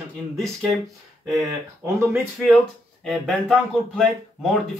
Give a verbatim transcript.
in this game. Uh, on the midfield, uh, Bentancur played more defensive.